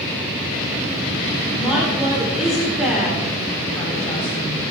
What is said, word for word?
Lifeblood isn't bad.